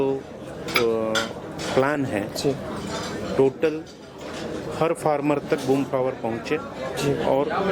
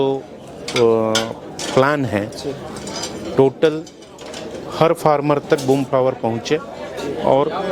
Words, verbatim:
plan है total हर farmer तक boom flower पहुँचे और